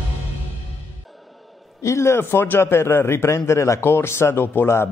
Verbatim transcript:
Il Foggia, per riprendere la corsa dopo la